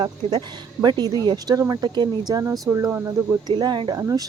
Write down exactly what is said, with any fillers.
ಆಗ್ತಿದೆ. ಬಟ್ ಇದು ಎಷ್ಟರ ಮಟ್ಟಕ್ಕೆ ನಿಜಾನೋ ಸುಳ್ಳು ಅನ್ನೋದು ಗೊತ್ತಿಲ್ಲ. ಆ್ಯಂಡ್ ಅನುಷ್